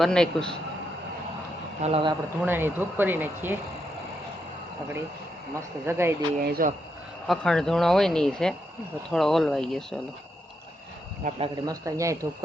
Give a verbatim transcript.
કરી નાખ્યું. ચાલો હવે આપણે ધૂણાની ધૂપ કરી નાખીએ. આગળ મસ્ત જગાઈ દઈએ. અહીં જો અખંડ ધૂણો હોય ને એ છે, થોડો ઓલવાઈ ગયો. ચાલો આપણે આગળ મસ્ત અહીંયા ધૂપ